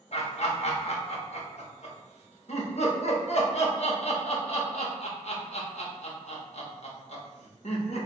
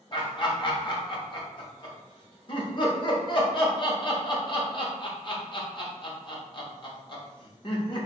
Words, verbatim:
(no speech)